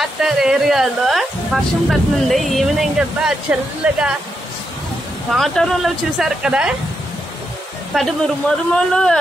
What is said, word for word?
water ఏరియాలో వర్షం పడుతుంది ఈవినింగ్ కదా, చల్లగా వాటర్లో చూసారు కదా, పదమూడు మురుములు